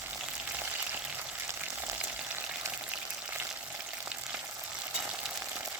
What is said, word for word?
(no speech)